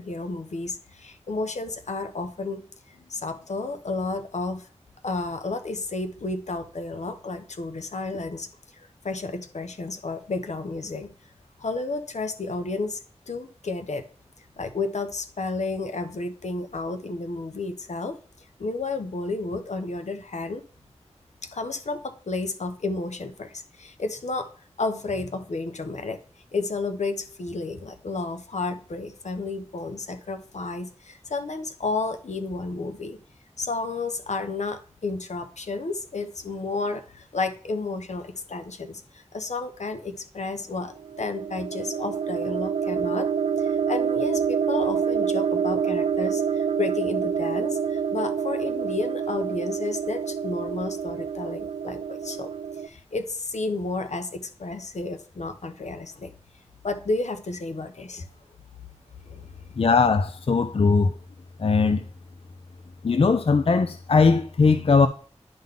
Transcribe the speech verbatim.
hero movies, emotions are often subtle. A lot of uh, a lot is said without dialogue, like through the silence, facial expressions, or background music. Hollywood trusts the audience to get it, like without spelling everything out in the movie itself. Meanwhile, Bollywood, on the other hand, comes from a place of emotion first. It's not afraid of being dramatic. It celebrates feeling like love, heartbreak, family bonds, sacrifice, sometimes all in one movie. Songs are not interruptions, it's more like emotional extensions. A song can express what ten pages of dialogue cannot. And yes, people often joke about characters breaking into dance, but for Indian audiences, that's normal storytelling language. So it's seen more as expressive, not unrealistic. What do you have to say about this? Yeah, so true. And you know, sometimes I think about